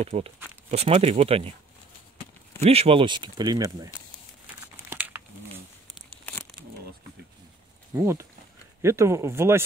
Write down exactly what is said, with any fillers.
Вот, вот. Посмотри, вот они. Видишь, волосики полимерные? Волоски такие. Вот. Это волосики.